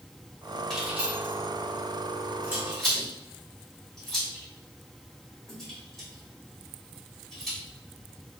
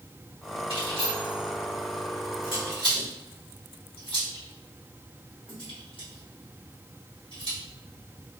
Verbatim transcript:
(no speech)